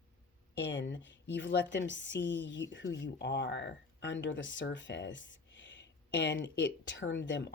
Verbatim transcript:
in. You've let them see who you are under the surface, and it turned them